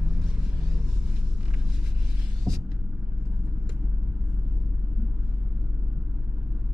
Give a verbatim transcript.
(no speech)